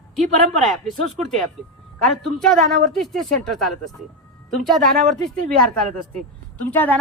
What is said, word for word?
ती परंपरा आहे आपली, संस्कृती आहे आपली. कारण तुमच्या दानावरतीच ते सेंटर चालत असते, तुमच्या दानावरतीच ते विहार चालत असते, तुमच्या दाना